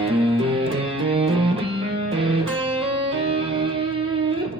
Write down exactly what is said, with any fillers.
(no speech)